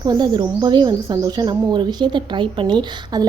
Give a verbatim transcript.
வந்து அது ரொம்பவே வந்து சந்தோஷம். நம்ம ஒரு விஷயத்தை ட்ரை பண்ணி அதில்